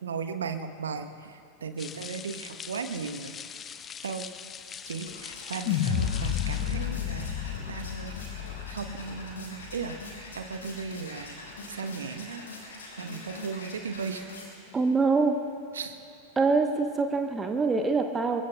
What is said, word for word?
ngồi vô bàn học bài, tại vì tao đi học quá nhiều, tao chỉ tao tao cảm thấy là không, ý là tao coi tivi là sao nhẹ, tao thương cái tivi. Oh no, ê sao căng thẳng quá vậy, ý là tao